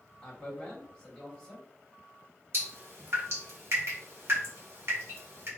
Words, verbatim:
Our program, said the officer.